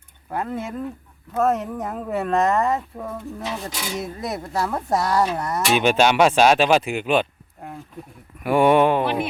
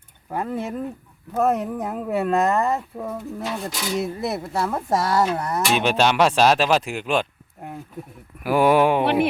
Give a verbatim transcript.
ฝันเห็นพ่อเห็นหยังเป็นนะช่วงนี้ก็ตีเลขไปตามภาษาล่ะตีไปตามภาษาแต่ว่าถือกรวดโอ้